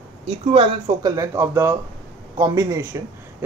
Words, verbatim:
equivalent focal length of the combination